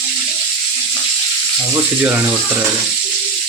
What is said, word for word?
अवश्य वीडियो आने वाला है।